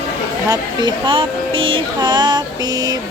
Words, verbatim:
Happy, happy, happy